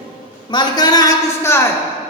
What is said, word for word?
मालिकाना हक किसका है?